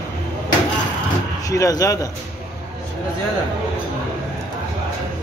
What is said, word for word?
شيرازادة شيرازادة